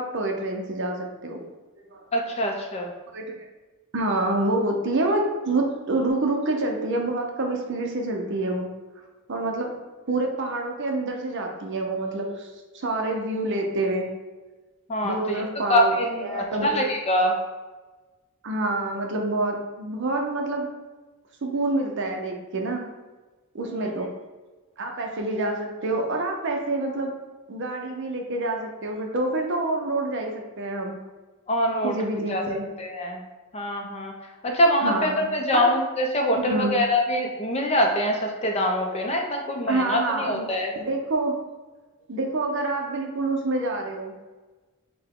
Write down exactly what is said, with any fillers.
आप toy train से जा सकते हो। अच्छा अच्छा। टॉय ट्रेन, हाँ वो होती है, वो वो तो रुक रुक के चलती है, बहुत कम स्पीड से चलती है वो। और मतलब पूरे पहाड़ों के अंदर से जाती है वो, मतलब सारे व्यू लेते हुए। हाँ दो तो ये तरफ तो पहाड़ काफी होते हैं अच्छा कभी। लगेगा। हाँ मतलब बहुत बहुत मतलब सुकून मिलता है देख के ना उसमें तो। हम्म। आप ऐसे भी जा सकते हो, और आप वैसे मतलब गाड़ी भी लेके जा सकते हो, फिर तो फिर तो ऑन रोड जा ही सकते हैं हम ऑन रोड किसी भी जा चीज से। सकते हैं। हाँ हाँ। अच्छा वहां पे अगर हाँ मैं और जाऊं तो जैसे होटल हम्म वगैरह भी मिल जाते हैं सस्ते दामों पे ना, इतना कोई हाँ महंगा तो नहीं हाँ, होता है। देखो देखो अगर आप बिल्कुल उसमें जा रहे हो,